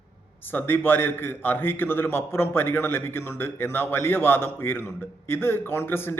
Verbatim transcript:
സന്ദീപ് വാര്യർക്ക് അർഹിക്കുന്നതിലും അപ്പുറം പരിഗണന ലഭിക്കുന്നുണ്ട് എന്ന വലിയ വാദം ഉയരുന്നുണ്ട്. ഇത് കോൺഗ്രസിന്റെ